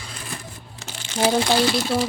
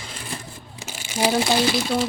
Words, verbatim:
Meron tayo ditong